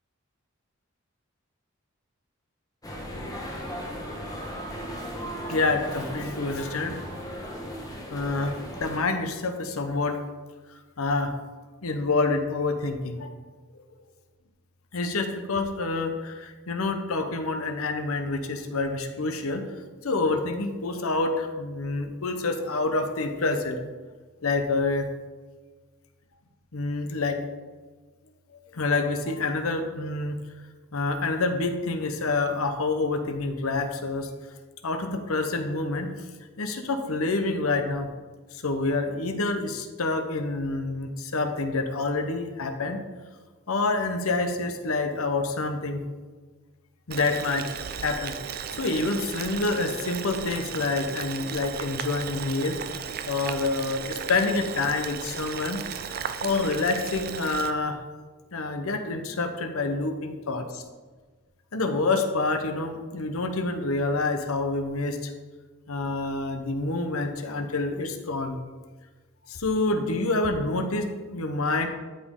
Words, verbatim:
Yeah, I completely understand. Uh, the mind itself is somewhat uh, involved in overthinking. It's just because uh, you know talking about an element which is very much crucial. So overthinking pulls out mm, pulls us out of the present, like uh, mm, like uh, like we see another mm, uh, another big thing is uh, uh, how overthinking drags us out of the present moment instead of living right now. So we are either stuck in something that already happened, or anxious like about something that might happen. So even single uh, simple things like and like enjoying a meal or uh, spending a time with someone or relaxing uh, uh, get interrupted by looping thoughts. And the worst part, you know, we don't even realize how we missed uh, the moment until it's gone. So, do you ever notice your mind